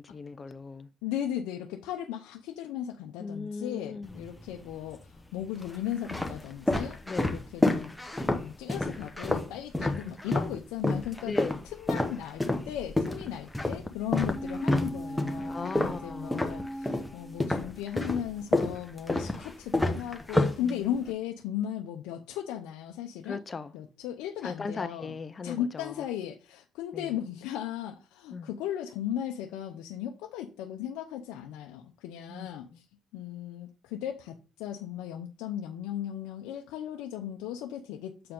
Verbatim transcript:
움직이는 걸로. 네네네. 이렇게 팔을 막 휘두르면서 간다든지 음. 이렇게 뭐 목을 돌리면서 간다든지 네. 이렇게 좀 뛰어서 가고 빨리 가는 거 이런 거 있잖아요. 그러니까 네. 그 틈만 날 때, 틈이 날 때 그런 것들을 하는 거예요. 아. 뭐, 뭐 준비하면서 뭐 스쿼트도 하고 근데 이런 게 정말 뭐 몇 초잖아요, 사실은. 그렇죠. 몇 초? 일 분 안 잠깐 돼요. 사이에 하는 거죠. 잠깐 사이에. 근데 네. 뭔가 음. 그걸로 정말 제가 무슨 효과가 있다고 생각하지 않아요. 그냥 음, 그대 봤자 정말 영 점 영영영영일 칼로리 정도 소비되겠죠.